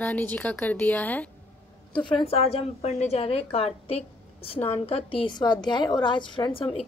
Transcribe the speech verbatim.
रानी जी का कर दिया है। तो फ्रेंड्स आज हम पढ़ने जा रहे हैं कार्तिक स्नान का तीसवां अध्याय और आज फ्रेंड्स हम